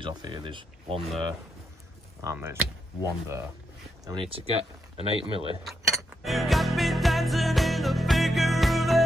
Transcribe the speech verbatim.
off here. There's one there and there's one there, and we need to get an eight milli. You got me dancing in the